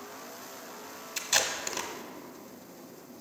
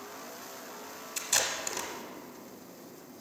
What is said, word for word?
(no speech)